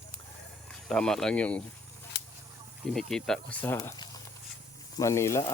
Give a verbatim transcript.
Tama lang yung kinikita ko sa Manila.